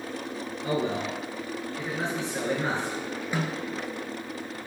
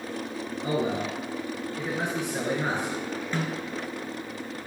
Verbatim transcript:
Oh well, if it must be so, it must.